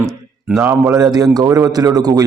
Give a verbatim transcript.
നാം വളരെയധികം ഗൗരവത്തിലെടുക്കുകയും